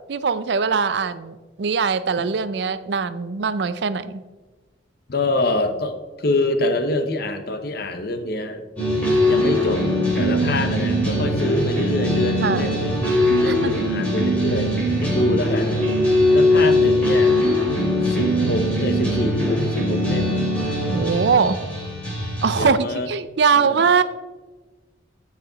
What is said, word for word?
พี่พงษ์ใช้เวลาอ่านนิยายแต่ละเรื่องเนี้ยนานมากน้อยแค่ไหนก็ต้องคือแต่ละเรื่องที่อ่านตอนที่อ่านเรื่องเนี้ยยังไม่จบแต่ละภาคนะค่อยๆซื้อไปเรื่อยๆเรื่อยๆอ่านไปเรื่อยๆดูแล้วกันแล้วภาคหนึ่งเนี่ยสิบหกเลยสิบสี่ถึงสิบหกเล่มโอ้โหยาวมาก